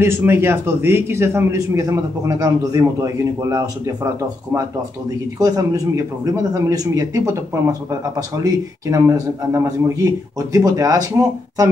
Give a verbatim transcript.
Θα μιλήσουμε για αυτοδιοίκηση, δεν θα μιλήσουμε για θέματα που έχουν να κάνουν με το Δήμο του Αγίου Νικολάου ό,τι αφορά το κομμάτι το αυτοδιοικητικό, δεν θα μιλήσουμε για προβλήματα, θα μιλήσουμε για τίποτα που μας απασχολεί και να μας, να μας δημιουργεί οτιδήποτε άσχημο. Θα